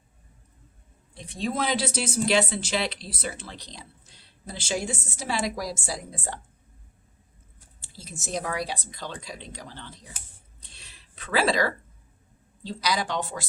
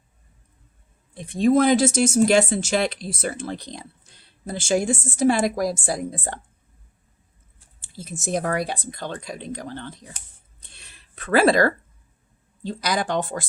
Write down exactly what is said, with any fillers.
If you want to just do some guess and check, you certainly can. I'm going to show you the systematic way of setting this up. You can see I've already got some color coding going on here. Perimeter, you add up all four